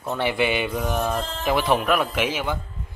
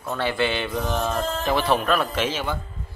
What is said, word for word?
Con này về trong cái thùng rất là kỹ nha bác.